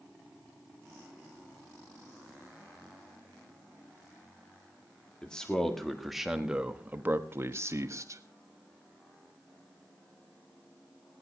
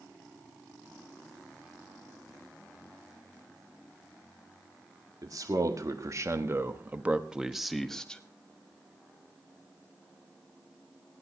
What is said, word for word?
It swelled to a crescendo, abruptly ceased.